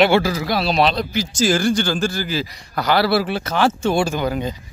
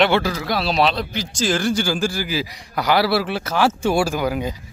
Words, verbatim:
போட்டுட்ருக்கோம். அங்கே மழை பிச்சு எரிஞ்சிட்டு வந்துட்டு இருக்கு. ஹார்பருக்குள்ளே காற்று ஓடுது பாருங்க.